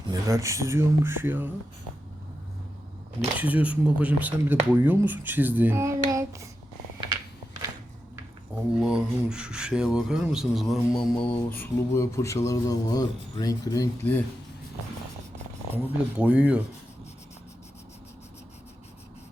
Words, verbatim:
Neler çiziyormuş ya. Ne çiziyorsun babacığım sen? Bir de boyuyor musun çizdiğin? Evet. Allah'ım şu şeye bakar mısınız? Var mama sulu boya fırçaları da var. Renkli renkli. Ama bir de boyuyor.